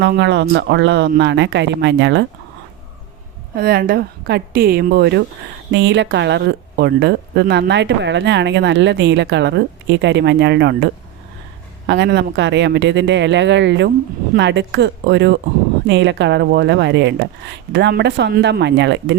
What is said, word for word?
ഗുണങ്ങളൊന്ന് ഉള്ളതൊന്നാണ് കരിമഞ്ഞൾ. അതുകൊണ്ട് കട്ട് ചെയ്യുമ്പോൾ ഒരു നീല കളറ് ഉണ്ട്. ഇത് നന്നായിട്ട് വിളഞ്ഞാണെങ്കിൽ നല്ല നീല കളറ് ഈ കരിമഞ്ഞളിനുണ്ട്. അങ്ങനെ നമുക്കറിയാൻ പറ്റും. ഇതിൻ്റെ ഇലകളിലും നടുക്ക് ഒരു നീല കളർ പോലെ വരെയുണ്ട്. ഇത് നമ്മുടെ സ്വന്തം മഞ്ഞൾ. ഇതിന്